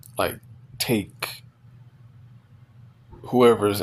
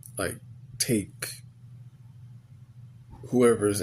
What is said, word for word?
like take whoever's